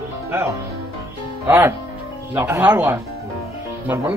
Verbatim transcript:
Thấy không? À, dọc hết rồi. Mình vẫn